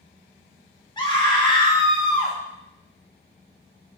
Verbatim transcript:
(no speech)